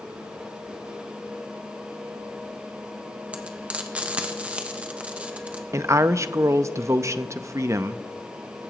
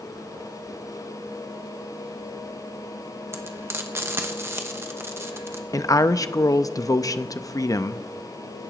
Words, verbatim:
An Irish girl's devotion to freedom.